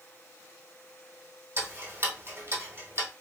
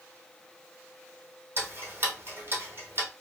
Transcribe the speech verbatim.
(no speech)